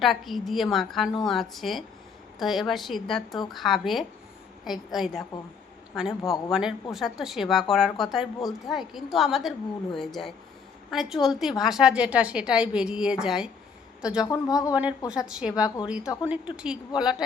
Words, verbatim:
টা কি দিয়ে মাখানো আছে। তো এবার সিদ্ধার্থ খাবে। এই দেখো, মানে ভগবানের প্রসাদ তো সেবা করার কথাই বলতে হয়, কিন্তু আমাদের ভুল হয়ে যায়, মানে চলতি ভাষা যেটা সেটাই বেরিয়ে যায়। তো যখন ভগবানের প্রসাদ সেবা করি তখন একটু ঠিক বলাটা